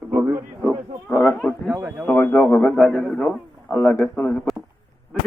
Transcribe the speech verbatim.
গভীর শোক প্রকাশ করছি। সবাই দোয়া করবেন তাদের জন্য। আল্লাহ ব্যস্ত